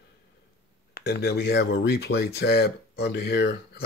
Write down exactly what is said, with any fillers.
And then we have a replay tab under here.